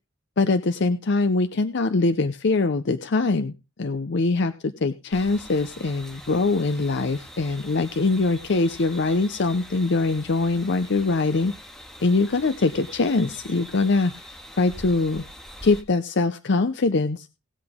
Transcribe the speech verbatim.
But at the same time, we cannot live in fear all the time. Uh, we have to take chances and grow in life. And like in your case, you're writing something, you're enjoying what you're writing, and you're going to take a chance. You're going to try to keep that self confidence.